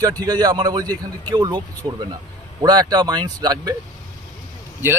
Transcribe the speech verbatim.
ঠিক আছে, আমরা বলছি এখান থেকে কেউ লোক ছড়বে না, ওরা একটা মাইন্ডস রাখবে